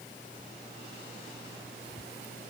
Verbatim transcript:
(no speech)